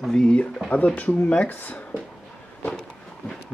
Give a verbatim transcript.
the other two Macs.